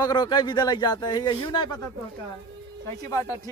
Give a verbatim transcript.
रोका भी लग जाता है, यही नहीं पता तो कैसी बात है।